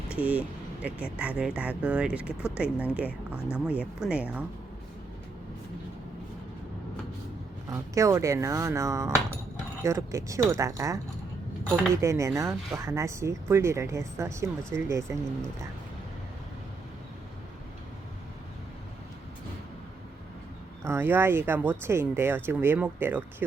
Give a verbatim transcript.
잎이 이렇게 다글다글 이렇게 붙어 있는 게 어, 너무 예쁘네요. 어, 겨울에는 어, 이렇게 키우다가 봄이 되면은 또 하나씩 분리를 해서 심어줄 예정입니다. 어, 이 아이가 모체인데요. 지금 외목대로 키우